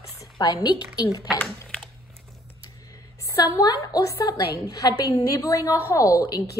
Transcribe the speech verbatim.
by Mick Inkpen. Someone or something had been nibbling a hole in